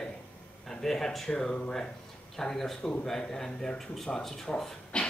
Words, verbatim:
and they had to uh, carry their school bag and their two sods of turf.